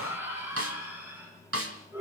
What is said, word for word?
(no speech)